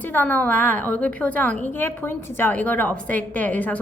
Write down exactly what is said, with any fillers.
찢어 나와 얼굴 표정 이게 포인트죠. 이거를 없앨 때 의사소통